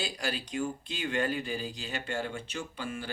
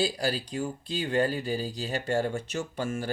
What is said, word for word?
और क्यू की वैल्यू दे रखी है प्यारे बच्चों पंद्रह